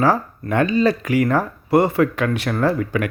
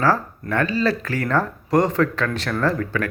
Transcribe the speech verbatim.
நான் நல்ல க்ளீனாக பர்ஃபெக்ட் கண்டிஷனில் விற்பனை